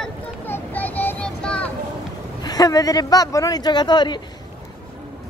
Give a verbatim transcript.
Vedere babbo, non i giocatori.